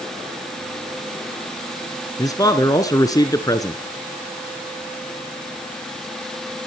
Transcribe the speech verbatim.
His father also received a present.